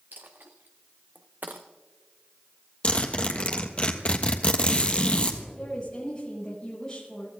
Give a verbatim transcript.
There is anything that you wish for.